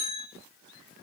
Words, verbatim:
(no speech)